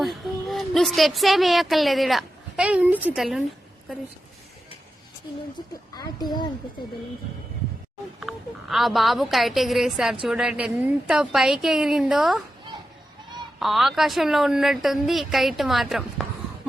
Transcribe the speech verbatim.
నువ్వు స్టెప్స్ ఏమి వేయక్కర్లేదు ఇక్కడ ఉండి చిత్తలు ఆ బాబు కైట్ ఎగిరేసారు చూడండి ఎంత పైకి ఎగిరిందో ఆకాశంలో ఉన్నట్టుంది కైట్ మాత్రం